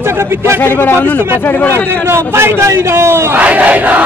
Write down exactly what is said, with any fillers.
विद्यार्थी